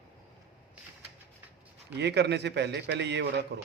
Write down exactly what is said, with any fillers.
ये करने से पहले पहले ये वाला करो,